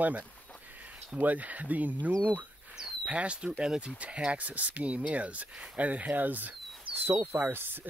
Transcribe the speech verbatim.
employment. What the new pass-through entity tax scheme is, and it has so far